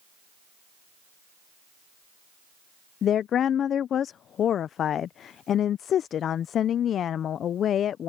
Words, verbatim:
Their grandmother was horrified and insisted on sending the animal away at